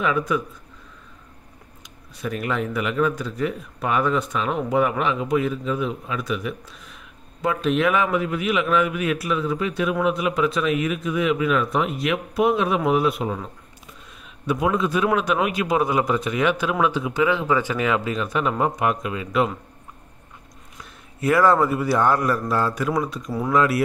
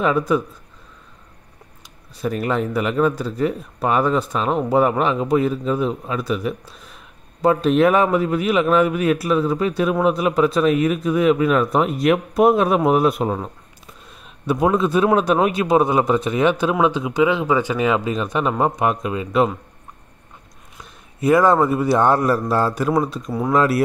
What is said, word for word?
அடுத்தது சரிங்களா. இந்த லக்னத்திற்கு பாதகஸ்தானம் ஒன்பதாம் இடம் அங்கே போய் இருக்கிறது அடுத்தது. பட் ஏழாம் அதிபதியும் லக்னாதிபதி எட்டில் இருக்கிறப்ப திருமணத்தில் பிரச்சனை இருக்குது அப்படின்னு அர்த்தம். எப்போங்கிறத முதல்ல சொல்லணும். இந்த பொண்ணுக்கு திருமணத்தை நோக்கி போகிறதுல பிரச்சனையா, திருமணத்துக்கு பிறகு பிரச்சனையா அப்படிங்கிறத நம்ம பார்க்க வேண்டும். ஏழாம் அதிபதி ஆறில் இருந்தால் திருமணத்துக்கு முன்னாடியே